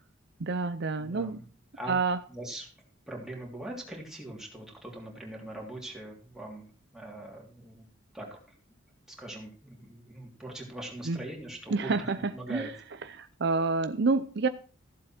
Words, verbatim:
Да, да. Да. Ну, А а у вас проблемы бывают с коллективом, что вот кто-то, например, на работе вам, э, так скажем, м, портит ваше М. настроение, что отдых не помогает? А, ну, я